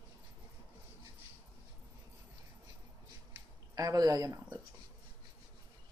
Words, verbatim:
I really like your mouth.